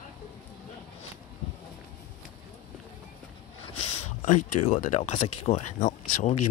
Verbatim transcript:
はい、ということで岡崎公園の将棋